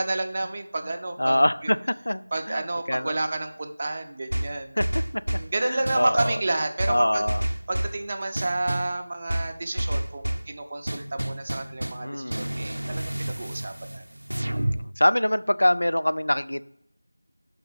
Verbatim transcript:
na lang namin 'pag ano, 'pag Oo. 'pag ano, 'pag Gano'n. wala ka ng puntahan, ganyan. Hmm, gano'n lang naman Oo, kaming lahat. Pero kapag oo. pagdating naman sa mga desisyon, kung kinukonsulta muna sa kanila yung mga desisyon, Mm. eh, talagang pinag-uusapan namin. Sa'min naman pagka meron kaming nakikit